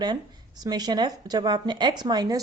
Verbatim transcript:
summation F जब आपने x minus